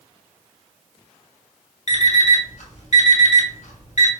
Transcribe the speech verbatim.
(no speech)